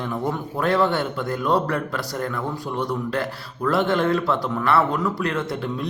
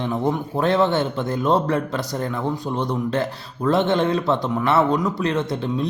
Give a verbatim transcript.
எனவும் குறைவாக இருப்பதை லோ பிளட் பிரஷர் எனவும் சொல்வது உண்டு. உலக அளவில் பார்த்தோம்னா ஒன்று புள்ளி இருபத்தெட்டு மில்லியன்